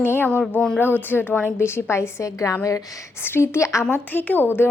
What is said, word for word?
নেই, আমার বোনরা হচ্ছে ওটা অনেক বেশি পাইছে। গ্রামের স্মৃতি আমার থেকে ওদের